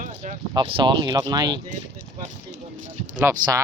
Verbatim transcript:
รอบสองนี่รอบในรอบสาม